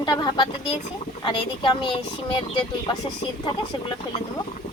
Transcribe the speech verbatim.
টা ভাপাতে দিয়েছি আর এদিকে আমি এই সিমের যে দুই পাশে শীত থাকে সেগুলো ফেলে দেবো।